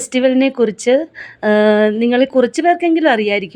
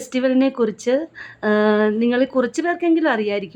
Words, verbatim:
ഫെസ്റ്റിവലിനെ കുറിച്ച് നിങ്ങൾ കുറച്ച് പേർക്കെങ്കിലും അറിയായിരിക്കും.